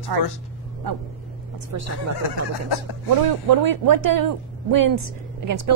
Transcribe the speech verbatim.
All right. First. Oh, let's first talk about the Republicans. What do we? What do we? What do wins against Bill